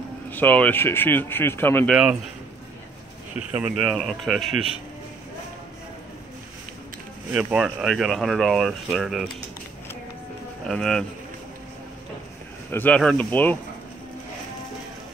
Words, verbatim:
So is she, she's she's coming down. She's coming down. Okay, she's yeah. Barn. I got a hundred dollars. There it is. And then is that her in the blue?